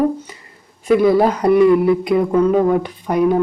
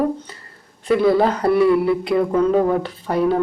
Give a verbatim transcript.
ಸಿಗಲಿಲ್ಲ. ಅಲ್ಲಿ ಇಲ್ಲಿ ಕೇಳಿಕೊಂಡು ಒಟ್ಟು ಫೈನಲ್